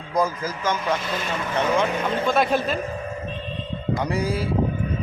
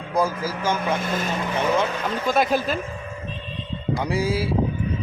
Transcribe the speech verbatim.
Football খেলতাম, প্রাক্তন আমি খেলোয়াড়। আপনি কোথায় খেলতেন? আমি